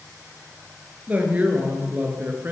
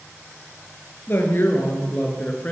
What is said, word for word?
The Hurons loved their